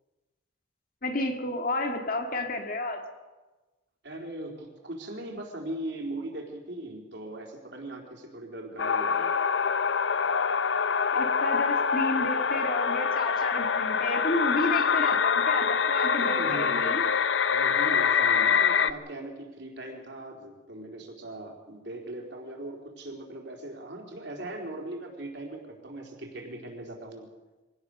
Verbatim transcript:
मैं ठीक हूँ। और बताओ क्या कर रहे हो आज। यार कुछ कुछ नहीं, बस अभी मूवी देखी थी तो ऐसे पता नहीं आंखें से थोड़ी दर्द करने लग गई। इतना जो स्क्रीन देखते रहोगे चार चार घंटे तो मूवी देखते रहते हो क्या, तब तो आंखें अरे दर्द नहीं करेंगी ही। नहीं, नहीं ऐसा नहीं है। वो थोड़ा क्या है ना कि फ्री टाइम था आज, तो मैंने सोचा देख लेता हूँ यार। और कुछ मतलब ऐसे, हाँ चलो, ऐसा है नॉर्मली मैं फ्री टाइम में करता हूँ, ऐसे क्रिकेट भी खेलने जाता हूँ।